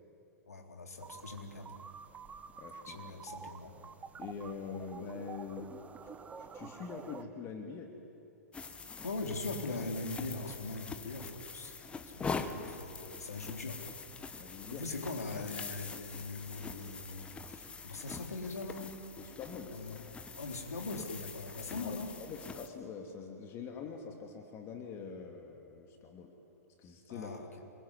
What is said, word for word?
Ouais, voilà ça, parce que j'aimais bien. Ouais, je j'aimais bien simplement. Et euh, ben, tu suis un peu du coup la N B A? Ah ouais, je suis un peu la N B A en ce moment, la N B A en plus. Ça joue dur. C'est quand la. Ça s'appelle déjà là? Le Super Bowl. Ah, le Super Bowl, c'était il y a pas récemment, non? En fait, ça, ça, généralement, ça se passe en fin d'année, euh, le Super Bowl. Parce que c'était ah, là. Okay.